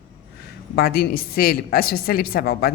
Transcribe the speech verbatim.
وبعدين السالب اسف السالب سبعة وبعدين